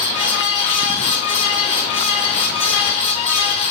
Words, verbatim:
(no speech)